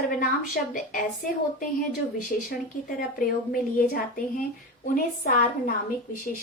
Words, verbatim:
सर्वनाम शब्द ऐसे होते हैं जो विशेषण की तरह प्रयोग में लिए जाते हैं, उन्हें सार्वनामिक विशेषण